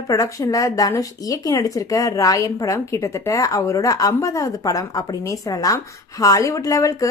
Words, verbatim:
ப்ரொடக்ஷன்ல தனுஷ் இயக்கி நடிச்சிருக்க ராயன் படம் கிட்டத்தட்ட அவரோட ஐம்பதாவது படம் அப்படின்னே சொல்லலாம். ஹாலிவுட் லெவலுக்கு